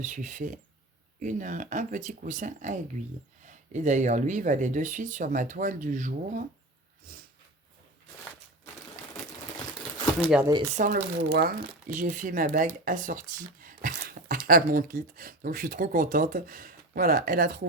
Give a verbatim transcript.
Je suis fait une, un petit coussin à aiguille. Et d'ailleurs, lui, il va aller de suite sur ma toile du jour. Regardez, sans le vouloir, j'ai fait ma bague assortie à mon kit. Donc, je suis trop contente. Voilà, elle a trouvé.